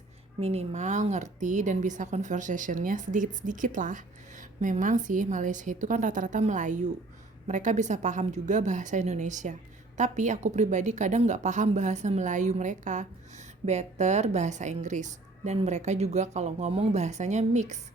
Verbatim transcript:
Minimal ngerti dan bisa conversation-nya sedikit-sedikit lah. Memang sih Malaysia itu kan rata-rata Melayu. Mereka bisa paham juga bahasa Indonesia. Tapi aku pribadi kadang gak paham bahasa Melayu mereka. Better bahasa Inggris. Dan mereka juga kalau ngomong bahasanya mix.